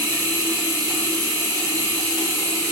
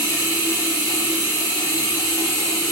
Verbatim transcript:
(no speech)